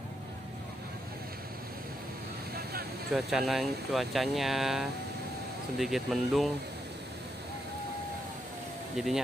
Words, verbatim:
Cuacanya, cuacanya sedikit mendung, jadinya